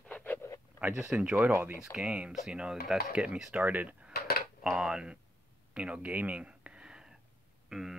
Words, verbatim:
I just enjoyed all these games, you know, that's getting me started on, you know, gaming. Mm.